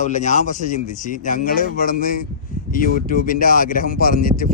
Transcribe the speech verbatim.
ഞാൻ പക്ഷെ ചിന്തിച്ച് ഞങ്ങൾ ഇവിടുന്ന് ഈ യൂട്യൂബിന്റെ ആഗ്രഹം പറഞ്ഞിട്ട്